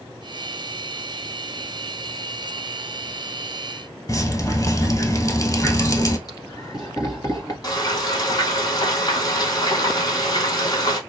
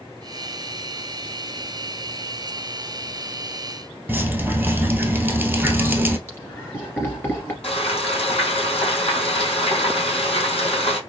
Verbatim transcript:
(no speech)